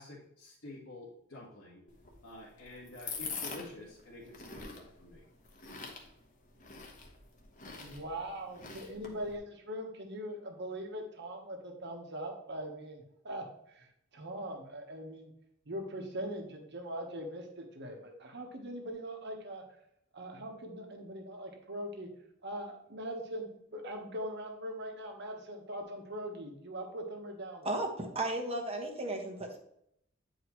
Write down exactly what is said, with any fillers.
classic staple dumpling, uh, and uh, it's delicious, and it gets really tough for me. Wow, anybody in this room, can you believe it? Tom with a thumbs up. I mean, Tom, I mean, your percentage, and Jim Ajay missed it today, but how could anybody not like a, uh, how could not anybody not like a pierogi? Uh, Madison, I'm going around the room right now. Madison, thoughts on pierogi? You up with them or down with them? Up. I love anything I can put